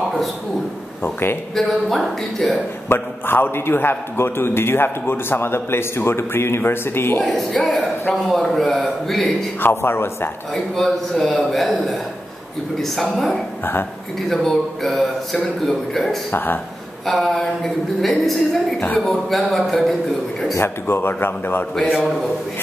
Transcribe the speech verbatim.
after school. Okay. There was one teacher. But how did you have to go to, did you have to go to some other place to go to pre-university? Oh yes, yeah, yeah, from our uh, village. How far was that? Uh, it was, uh, well, uh, if it is summer, uh-huh. it is about uh, seven kilometers. Uh-huh. And if it is rainy season, it uh-huh. is about twelve or thirteen kilometers. You have to go about roundabout ways. By roundabout way.